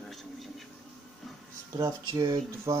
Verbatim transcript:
Sprawdźcie dwa